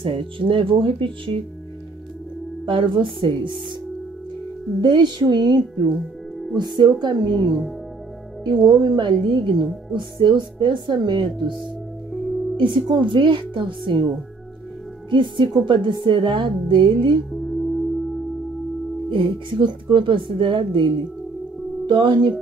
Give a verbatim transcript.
sete, né? Vou repetir para vocês. Deixe o ímpio o seu caminho e o homem maligno os seus pensamentos, e se converta ao Senhor, que se compadecerá dele, é, que se compadecerá dele. Torne